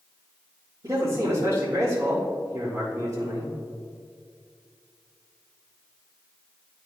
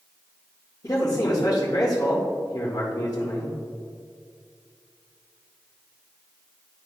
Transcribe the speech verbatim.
"He doesn't seem especially graceful," he remarked musingly.